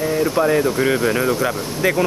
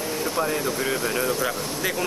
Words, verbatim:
ルパレードグループヌードクラブで、この